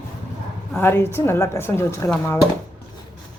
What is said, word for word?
ஆறி வச்சு நல்லா பிசைஞ்சு வச்சுக்கலாம் மாவை.